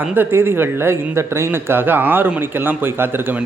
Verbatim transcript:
அந்த தேதிகளில் இந்த ட்ரெயினுக்காக ஆறு மணிக்கெல்லாம் போய் காத்திருக்க வேண்டிய